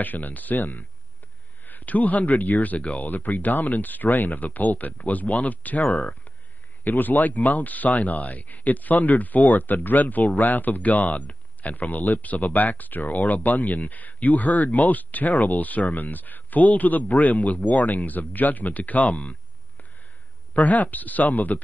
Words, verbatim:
and sin. Two hundred years ago, the predominant strain of the pulpit was one of terror. It was like Mount Sinai. It thundered forth the dreadful wrath of God, and from the lips of a Baxter or a Bunyan you heard most terrible sermons, full to the brim with warnings of judgment to come. Perhaps some of the